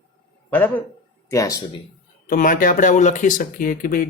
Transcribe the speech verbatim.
બરાબર, ત્યાં સુધી. તો માટે આપણે આવું લખી શકીએ કે ભાઈ